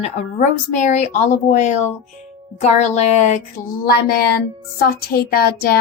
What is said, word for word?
rosemary, olive oil, garlic, lemon, saute that down.